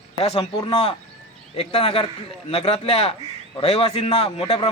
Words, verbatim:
ह्या संपूर्ण एकता नगर नगरातल्या रहिवासींना मोठ्या